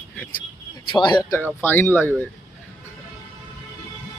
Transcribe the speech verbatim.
ছ হাজার টাকা ফাইন লাগবে।